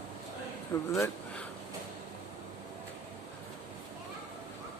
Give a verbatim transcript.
Over there.